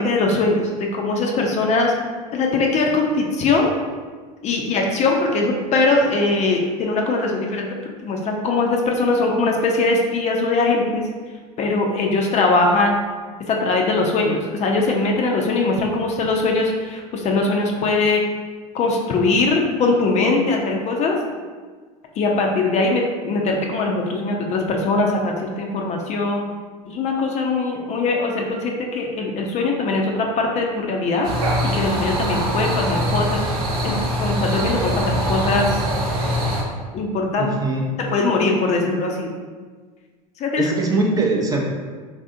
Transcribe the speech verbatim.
de los sueños, de cómo esas personas, o sea, tiene que ver con ficción y, y acción, porque eso, pero eh, tiene una connotación diferente, porque muestran cómo esas personas son como una especie de espías o de agentes, pero ellos trabajan es a través de los sueños, o sea, ellos se meten en los sueños y muestran cómo usted los sueños, usted en los sueños puede construir con tu mente, hacer cosas, y a partir de ahí meterte como en los otros sueños de otras personas, sacar cierta información. Es una cosa muy, muy, o sea, consciente que el, el sueño también es otra parte de tu realidad y que los sueños también pueden pasar cosas, cuando estás durmiendo pueden pasar cosas importantes, uh-huh. Te puedes morir, por decirlo así. O sea, es, es muy interesante.